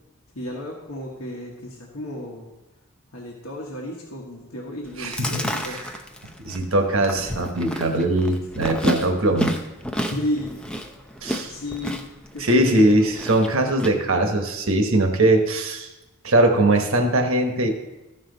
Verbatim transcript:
Y ya luego como que, que está como aletoso, arisco, yo voy y... Y si tocas aplicar el, la de plata o plomo. Sí, sí. Sí, sí, son casos de casos, sí, sino que, claro, como es tanta gente,